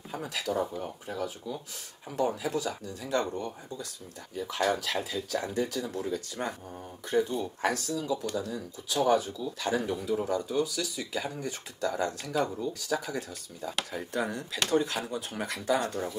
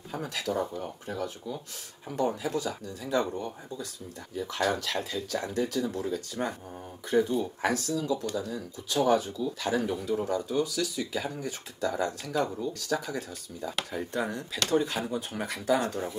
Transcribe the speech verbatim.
하면 되더라고요. 그래가지고 한번 해보자는 생각으로 해보겠습니다. 이게 과연 잘 될지 안 될지는 모르겠지만 어, 그래도 안 쓰는 것보다는 고쳐가지고 다른 용도로라도 쓸 수 있게 하는 게 좋겠다라는 생각으로 시작하게 되었습니다. 자, 일단은 배터리 가는 건 정말 간단하더라고요.